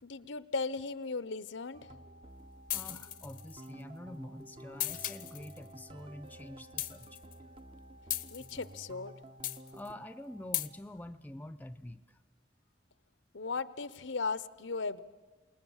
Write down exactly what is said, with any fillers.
Did you tell him you listened? Ah, obviously, I'm not a monster. I said great episode and changed the subject. Which episode? Uh, I don't know, whichever one came out that week. What if he asked you ab-